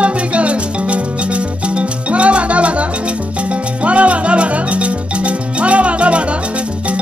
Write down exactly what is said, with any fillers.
Mana bada bada, mana bada bada, mana bada bada.